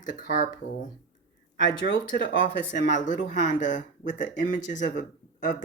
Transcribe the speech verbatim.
the carpool. I drove to the office in my little Honda with the images of, a, of